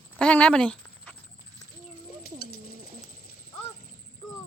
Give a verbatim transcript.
ไปทางไหนบ่นี่